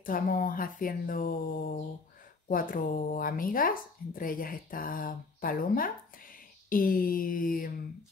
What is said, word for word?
Estamos haciendo cuatro amigas, entre ellas está Paloma, y